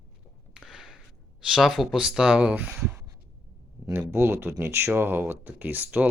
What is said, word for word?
Шафу поставив. Не було тут нічого. От такий стол.